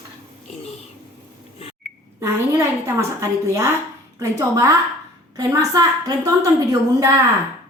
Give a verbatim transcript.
Ini. Nah, inilah yang kita masakkan itu ya. Kalian coba, kalian masak, kalian tonton video Bunda.